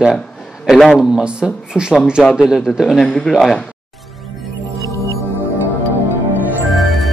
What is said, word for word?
ele alınması suçla mücadelede de önemli bir ayak.